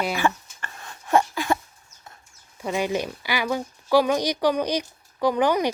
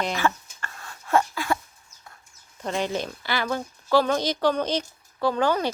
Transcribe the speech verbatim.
แกงเท่าไรเล่มอ่ะเบิ่งก้มลงอีกก้มลงอีกก้มลงนี่